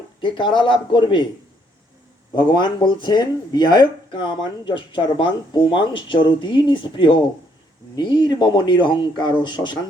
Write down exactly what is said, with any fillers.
কে কারা লাভ করবে? ভগবান বলছেন বিহায় কামান যর্বাং পুমাং চরতি নিস্পৃহ নির্মম নিরহংকার শ্মশান